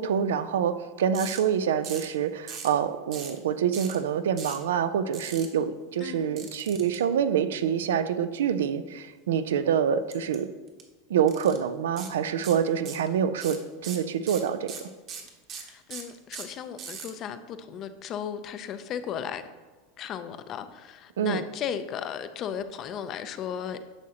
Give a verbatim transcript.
通，然后跟他说一下，就是呃，我我最近可能有点忙啊，或者是有就是去稍微维持一下这个距离，你觉得就是有可能吗？还是说就是你还没有说真的去做到这个？嗯，首先我们住在不同的州，他是飞过来看我的。那嗯。这个作为朋友来说，